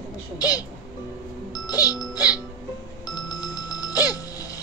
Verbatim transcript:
怎么说？